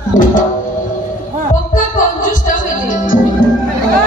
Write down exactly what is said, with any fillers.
ఒక్క